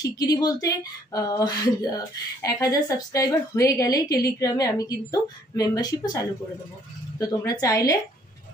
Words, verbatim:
শিগগিরই বলতে এক হাজার সাবস্ক্রাইবার হয়ে গেলেই টেলিগ্রামে আমি কিন্তু মেম্বারশিপও চালু করে দেবো। তো তোমরা চাইলে